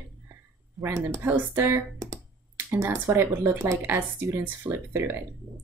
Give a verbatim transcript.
random poster, and that's what it would look like as students flip through it.